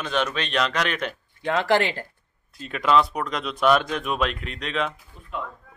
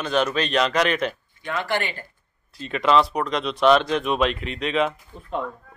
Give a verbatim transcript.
हजार रुपए यहाँ का रेट है, यहाँ का रेट है। ठीक है, ट्रांसपोर्ट का जो चार्ज है जो भाई खरीदेगा उसका